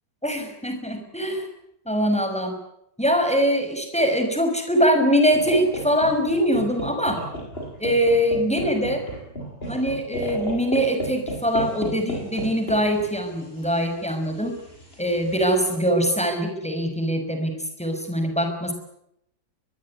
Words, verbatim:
Aman Allah'ım. Ya, eee, işte, eee, çok şükür ben mini etek falan giymiyordum ama, eee, gene de, hani, eee, mini etek falan o dedi dediğini gayet iyi an gayet iyi anladım. Eee, biraz görsellikle ilgili demek istiyorsun. Hani bakması